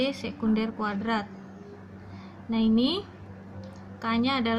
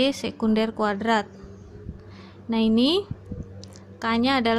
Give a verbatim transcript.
sekunder kuadrat. Nah, ini K-nya adalah